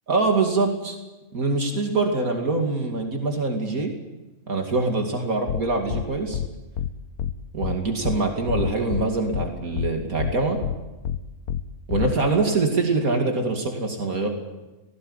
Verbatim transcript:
اه بالظبط. مش ستيج بارتي، هنعمل لهم، هنجيب مثلا دي جي. انا في واحد صاحبي اعرفه بيلعب دي جي كويس، وهنجيب سماعتين ولا حاجه من المخزن بتاع ال- بتاع الجامعه، ونرفع على نفس الستيج اللي كان عليه دكاتره الصبح بس هنغيره.